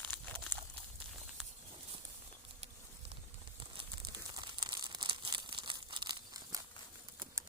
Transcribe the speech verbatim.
(no speech)